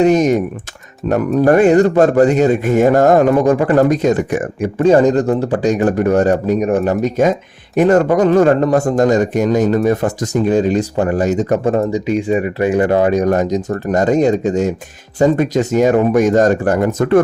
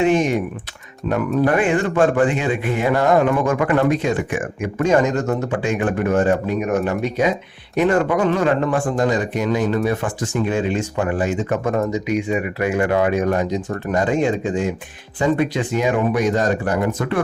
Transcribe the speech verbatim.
நம் நிறைய எதிர்பார்ப்பு அதிகம் இருக்குது. ஏன்னா நமக்கு ஒரு பக்கம் நம்பிக்கை இருக்குது, எப்படி அனிருத் வந்து பட்டையை கிளப்பிடுவார் அப்படிங்கிற ஒரு நம்பிக்கை. இன்னொரு பக்கம் இன்னும் ரெண்டு மாதம் தானே இருக்குது, என்ன இன்னுமே ஃபஸ்ட்டு சிங்கிளே ரிலீஸ் பண்ணலை, இதுக்கப்புறம் வந்து டீசர் ட்ரெய்லர் ஆடியோ லான்ச்சுன்னு சொல்லிட்டு நிறைய இருக்குது. சன் பிக்சர்ஸ் ஏன் ரொம்ப இதாக இருக்கிறாங்கன்னு சொல்லிட்டு